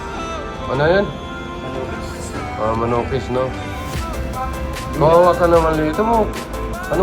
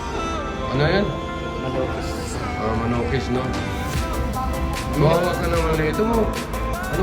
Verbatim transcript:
Ano yan? Manokis. Ah, manokis, no? Kawawa ka naman dito mo.